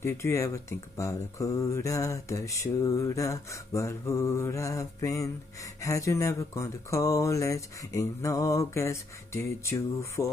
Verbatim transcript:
Did you ever think about a coulda, the shoulda, what would have been? Had you never gone to college in August? Did you fall?